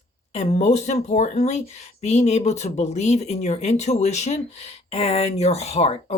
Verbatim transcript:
And most importantly, being able to believe in your intuition and your heart.